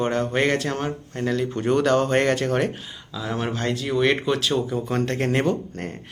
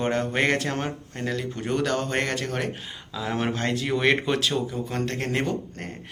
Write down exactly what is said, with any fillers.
করা হয়ে গেছে আমার, ফাইনালি পুজোও দেওয়া হয়ে গেছে ঘরে। আর আমার ভাইজি ওয়েট করছে, ওকে ওখান থেকে নেব, মানে